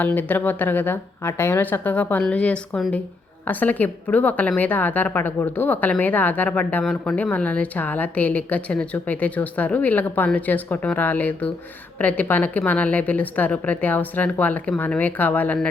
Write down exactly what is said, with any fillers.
వాళ్ళు నిద్రపోతారు కదా, ఆ టైంలో చక్కగా పనులు చేసుకోండి. అసలుకి ఎప్పుడూ ఒకళ్ళ మీద ఆధారపడకూడదు. ఒకళ్ళ మీద ఆధారపడ్డామనుకోండి మనల్ని చాలా తేలిగ్గా చిన్న చూపు అయితే చూస్తారు. వీళ్ళకి పనులు చేసుకోవటం రాలేదు, ప్రతి పనికి మనల్నే పిలుస్తారు, ప్రతి అవసరానికి వాళ్ళకి మనమే కావాలన్నట్టు